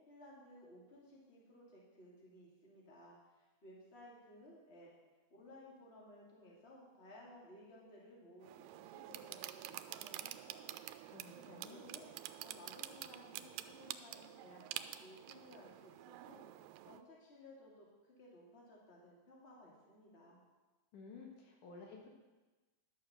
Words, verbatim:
핀란드 오픈시티 프로젝트 등이 있습니다. 웹사이트, 앱, 온라인 포럼을 통해서 다양한 의견들을 모으고 시민사회에 입장하는 방법입니다. 또 어, 마케팅하는 시민사회처럼 같이 참여할 수 있어서 정책 신뢰도도 크게 높아졌다는 평가가 있습니다. 음, 온라인